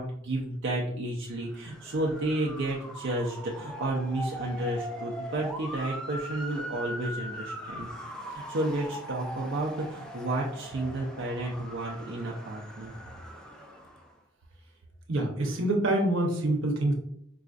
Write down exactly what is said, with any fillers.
give that easily, so they get judged or misunderstood, but the right person will always understand. So let's talk about what single parent want in a partner. Yeah, a single parent wants simple things